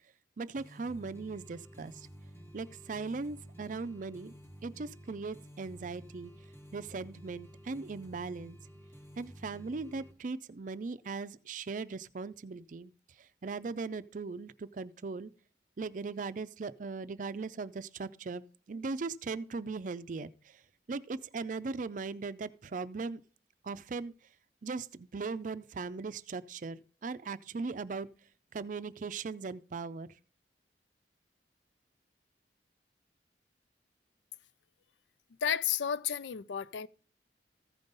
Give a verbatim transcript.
but like how money is discussed. Like silence around money, it just creates anxiety, resentment, and imbalance. And family that treats money as shared responsibility rather than a tool to control, like regardless uh, regardless of the structure, they just tend to be healthier. Like it's another reminder that problem often just blamed on family structure are actually about communications and power. That's such an important